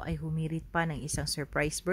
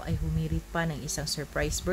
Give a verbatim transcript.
ay humirit pa ng isang surprise birthday